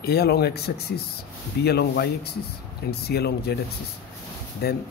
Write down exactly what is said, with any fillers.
A along x axis, B along y axis and C along z axis. Then